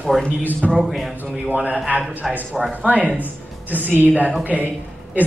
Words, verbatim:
for news programs when we want to advertise for our clients to see that, okay, is